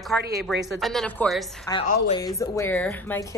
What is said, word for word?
Cartier bracelets. And then of course, I always wear my